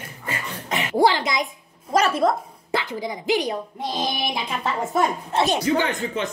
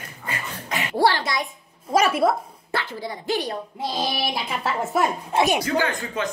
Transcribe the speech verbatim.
What up, guys? What up, people? Back here with another video. Man, that cat fight was fun. Again. You guys requested.